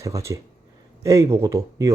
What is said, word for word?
세 가지. A 보고도 리얼